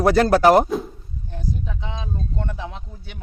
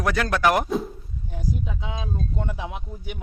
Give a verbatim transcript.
વજન બતાવો. એસી ટકા લોકોને તમાકુ જે